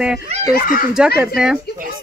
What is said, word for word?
तो इसकी पूजा करते हैं।